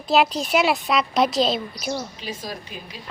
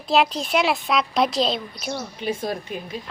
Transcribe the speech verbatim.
ત્યાંથી છે ને શાકભાજી આવ્યું જો પ્લેસ વર્તી